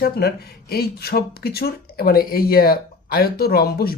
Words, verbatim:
আপনার এই সব কিছুর মানে এই আয়ত রম্বস